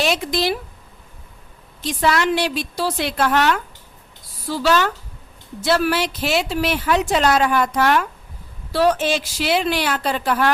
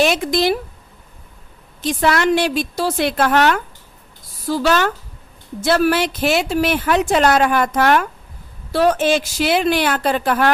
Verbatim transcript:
एक दिन किसान ने बित्तों से कहा, सुबह जब मैं खेत में हल चला रहा था तो एक शेर ने आकर कहा,